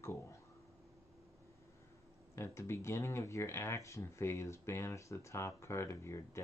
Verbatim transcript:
Cool. At the beginning of your action phase, banish the top card of your deck.